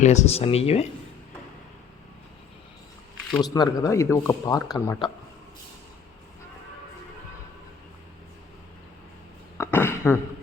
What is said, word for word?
Places అన్నీ చూస్తున్నారు కదా. ఇది ఒక పార్క్ అన్నమాట.